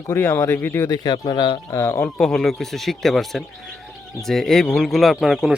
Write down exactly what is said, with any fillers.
করি আমার এই ভিডিও দেখে আপনারা অল্প হলেও কিছু শিখতে পারছেন যে এই ভুলগুলো আপনারা কোনো